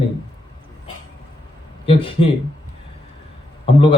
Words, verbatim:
क्योंकि हम लोग